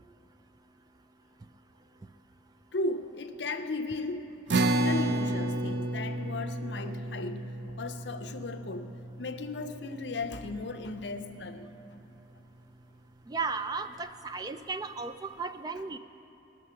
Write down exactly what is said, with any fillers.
True, it can reveal hidden emotions, things that words might hide or su- sugarcoat, making us feel reality more intentionally. Yeah, but science can also hurt when